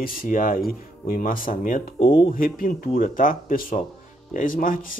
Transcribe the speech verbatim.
iniciar aí o emmassamento ou repintura, tá, pessoal? E a Smart